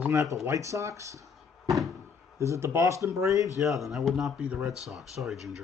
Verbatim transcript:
Isn't that the White Sox? Is it the Boston Braves? Yeah, then that would not be the Red Sox. Sorry, Ginger.